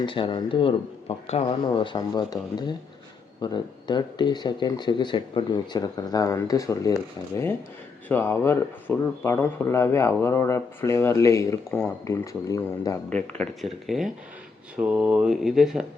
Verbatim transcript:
Sir வந்து ஒரு பக்காவான ஒரு சம்பவத்தை வந்து ஒரு தேர்ட்டி செகண்ட்ஸுக்கு செட் பண்ணி வச்சுருக்கிறதா வந்து சொல்லியிருக்காரு. ஸோ அவர் ஃபுல் படம் ஃபுல்லாகவே அவரோட ஃப்ளேவர்லேயே இருக்கும் அப்படின்னு சொல்லியும் வந்து அப்டேட் கிடச்சிருக்கு. ஸோ இது